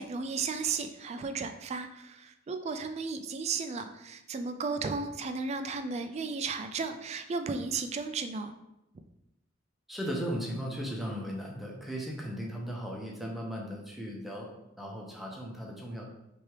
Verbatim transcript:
容易相信，还会转发。如果他们已经信了，怎么沟通才能让他们愿意查证，又不引起争执呢？是的，这种情况确实让人为难的。可以先肯定他们的好意，再慢慢的去聊，然后查证它的重要